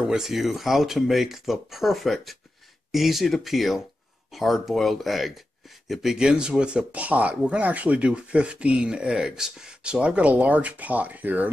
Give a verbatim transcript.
with you how to make the perfect, easy to peel, hard-boiled egg. It begins with a pot. We're going to actually do fifteen eggs. So I've got a large pot here.